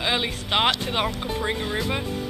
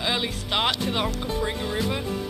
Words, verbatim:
Early start to the Onkaparinga River.